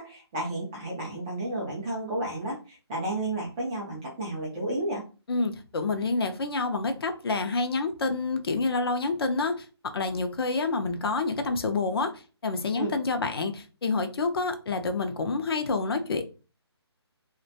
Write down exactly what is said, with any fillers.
là hiện tại bạn và cái người bạn thân của bạn đó là đang liên lạc với nhau bằng cách nào là chủ yếu vậy? Ừm, tụi mình liên lạc với nhau bằng cái cách là hay nhắn tin, kiểu như, lâu lâu nhắn tin á, hoặc là nhiều khi á mà mình có những cái tâm sự buồn á, là mình sẽ nhắn Ừm. tin cho bạn. Thì hồi trước á là tụi mình cũng hay thường nói chuyện